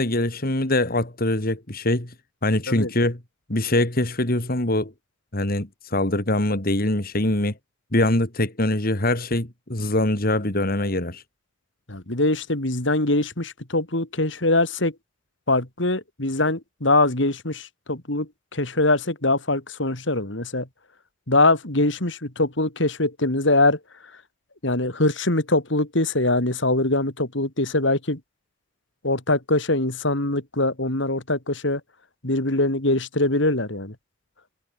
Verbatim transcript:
gelişimimi de arttıracak bir şey. Hani Tabii. çünkü bir şey keşfediyorsan bu hani saldırgan mı değil mi şey mi bir anda teknoloji her şey hızlanacağı bir döneme girer. Ya bir de işte bizden gelişmiş bir topluluk keşfedersek farklı, bizden daha az gelişmiş topluluk keşfedersek daha farklı sonuçlar olur. Mesela daha gelişmiş bir topluluk keşfettiğimizde eğer yani hırçın bir topluluk değilse, yani saldırgan bir topluluk değilse, belki ortaklaşa insanlıkla onlar ortaklaşa birbirlerini geliştirebilirler yani.